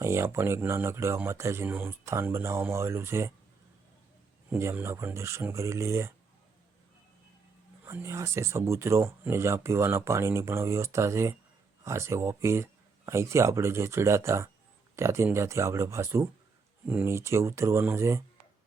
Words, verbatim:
અહીંયા પણ એક નાનકડા માતાજીનું સ્થાન બનાવવામાં આવેલું છે, જેમના પણ દર્શન કરી લઈએ. અને આ છે સબૂતરો, અને જ્યાં પીવાના પાણીની પણ વ્યવસ્થા છે. આ છે ઓફિસ. અહીંથી આપણે જે ચડ્યા હતા ત્યાંથી ત્યાંથી આપણે પાછું નીચે ઉતરવાનું છે.